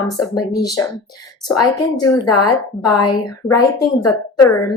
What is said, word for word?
of magnesium. So I can do that by writing the term